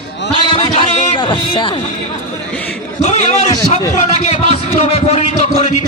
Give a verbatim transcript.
তাই আমি জানি তুমি আমার স্বপ্নটাকে বাস্তবে পরিণত করে দিতে